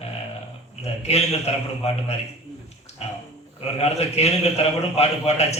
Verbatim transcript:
இந்த கேளுங்கள் தரப்படும் பாட்டு மாதிரி ஒரு காலத்தில் கேளுங்கள் தரப்படும் பாட்டு போட்டாச்சு.